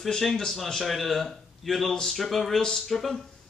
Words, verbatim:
Fishing, just want to show you the Utilal stripper, reel stripper.